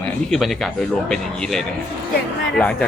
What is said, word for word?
นี่คือบรรยากาศโดยรวมเป็นอย่างนี้เลยนะฮะหลังจาก